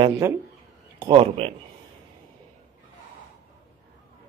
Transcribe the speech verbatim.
করবেন।